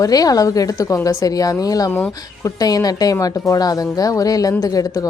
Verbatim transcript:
ஒரே அளவுக்கு எடுத்துக்கோங்க சரியா. நீளமும் குட்டையும் நெட்டையும் மட்டும் போடாதுங்க, ஒரே லென்த்துக்கு எடுத்துக்கோங்க.